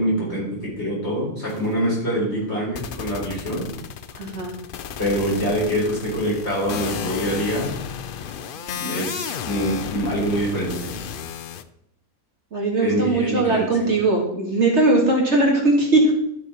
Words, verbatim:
omnipotente que creó todo, o sea, como una mezcla del Big Bang con la religión. Ajá. Pero ya de que eso esté conectado a nuestro día a día, es un, algo muy diferente. A mí me gusta en mucho mi, hablar contigo. Neta, me gusta mucho hablar contigo.